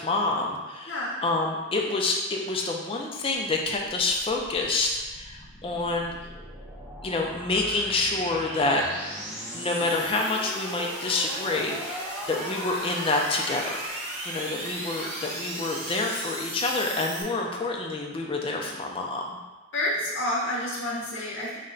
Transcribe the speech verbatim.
Mom, Yeah. um, it was it was the one thing that kept us focused on, you know, making sure that no matter how much we might disagree, that we were in that together. You know, that we were that we were there for each other, and more importantly, we were there for my mom. First off, I just wanna say I